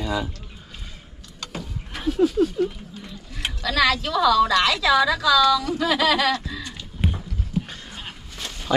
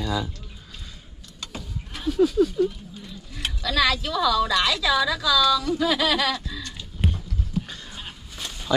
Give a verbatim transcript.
ha. Bữa nay chú Hồ đãi cho đó con.